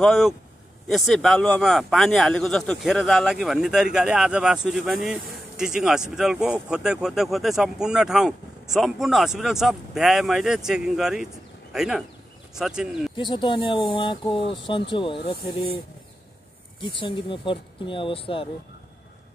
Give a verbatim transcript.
सहयोग यसै बालुवामा पानी हालेको जस्तो खेर जाला कि भन्ने तरिकाले आज बाँसुरी पनि टिचिङ हस्पिटलको खोज्दै खोज्दै खोज्दै सम्पूर्ण ठाउँ सम्पूर्ण हस्पिटल सब भ्याए मैले चेकिङ गरी हैन सचिन त्यसो त अनि अब उहाँको सन्चो भएर फेरि गीत संगीतमा फर्किने अवस्थाहरू